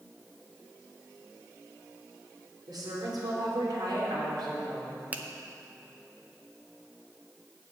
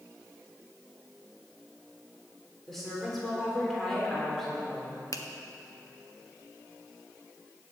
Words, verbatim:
The servants will have their tithe hours in order.